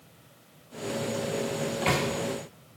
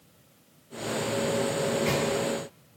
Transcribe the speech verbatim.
(no speech)